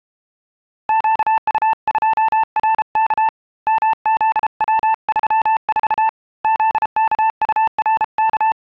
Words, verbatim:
(no speech)